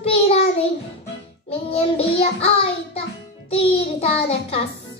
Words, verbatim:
Pirani, minha bia aita, tiri tá na casa.